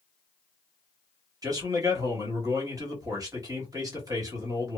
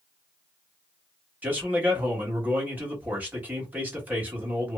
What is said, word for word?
Just when they got home and were going into the porch, they came face to face with an old